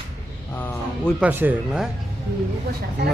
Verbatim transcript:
ওই পাশে না